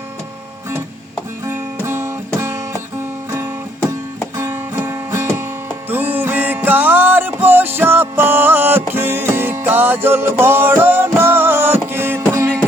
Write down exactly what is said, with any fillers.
তুমি কার পোষা পাখি, কাজল বড় নাকি?